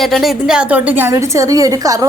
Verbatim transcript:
ഇതിൻ്റെ അകത്തോട്ട് ഞാനൊരു ചെറിയൊരു കറു